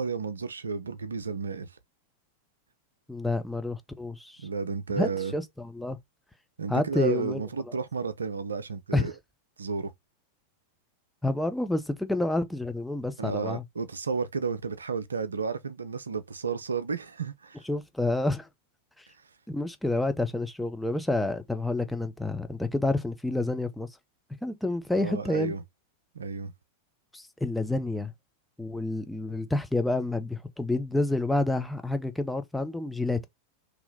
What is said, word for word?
يوم ما تزورش برج بيزا المائل. لا ما روحتوش. لا ده انت هاتش يا اسطى والله. انت قعدت كده يومين المفروض تروح وخلاص. مرة تاني والله عشان ت- تزوره. هبقى اروح، بس الفكرة ان انا ما قعدتش غير يومين بس على اه، بعض. وتتصور كده وانت بتحاول تعدل، عارف انت الناس اللي بتصور الصور دي. شفت المشكلة وقت عشان الشغل يا باشا. طب هقول لك انا، انت انت اكيد عارف ان في لازانيا في مصر، اكلت في اي اه، حتة يعني. ايوه، ايوه. بص، اللازانيا وال- والتحلية بقى ما بيحطوا، بينزلوا بعدها ح- حاجة كده عارفة عندهم جيلاتي.